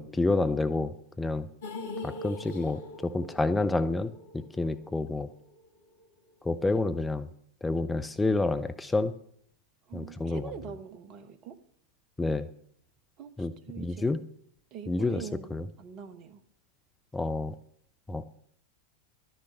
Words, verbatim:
비교도 안 되고 그냥 가끔씩 뭐 조금 잔인한 장면 있긴 있고 뭐 그거 빼고는 그냥 대부분 그냥 스릴러랑 액션 그냥 그 정도로 최근에 봐요. 나온 건가요, 이거? 네, 어, 한 진짜 이 주? 이 주 됐을 네이버에는 거예요. 안 나오네요. 어, 어,